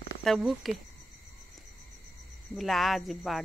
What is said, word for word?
तब के बोला आज बाद